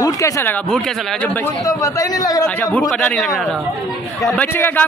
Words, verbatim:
Boot कैसा लगा? Boot कैसा लगा? जब बच्चे तो पता ही नहीं लग रहा। अच्छा, बूट पता नहीं लग रहा था। बच्चे का काम